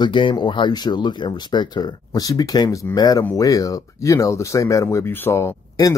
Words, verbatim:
the game or how you should look and respect her. When she became Miss Madam Web, you know, the same Madam Web you saw in the